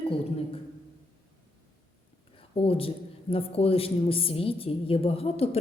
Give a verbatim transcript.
Трикутник. Отже, в навколишньому світі є багато